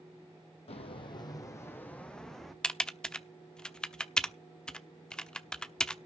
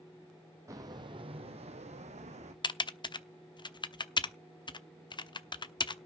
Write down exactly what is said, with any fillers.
(no speech)